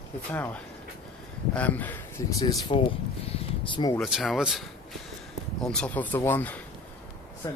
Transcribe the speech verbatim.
the tower. Um, as you can see, there's four smaller towers on top of the one